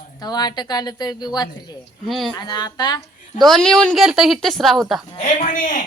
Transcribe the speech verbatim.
तर वाटक आलं तर बी वाचले आणि आता दोन येऊन गेल तर ही तिसरा होता.